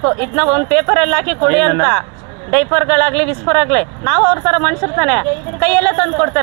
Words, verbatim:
ಇದನ್ನ ಒಂದು ಪೇಪರಲ್ಲಿ ಹಾಕಿ ಕೊಡಿ ಅಂತ, ಡೈಪರ್ಗಳಾಗಲಿ ವಿಸ್ಪರ್ ಆಗಲಿ. ನಾವು ಅವ್ರ ಥರ ಮನುಷ್ಯರು ತಾನೆ, ಕೈಯಲ್ಲೇ ತಂದು ಕೊಡ್ತಾರೆ.